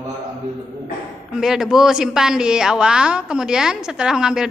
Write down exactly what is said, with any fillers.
Ambil debu. Ambil debu, simpan di awal, kemudian setelah mengambil